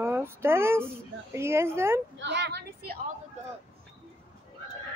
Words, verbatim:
Dennis, are you guys done? Yeah, I want to see all the goats.